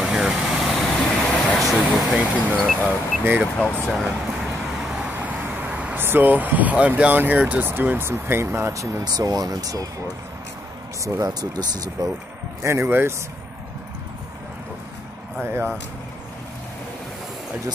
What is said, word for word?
Here, actually, we're painting the uh, Native Health Center. So I'm down here just doing some paint matching and so on and so forth. So that's what this is about. Anyways, I uh,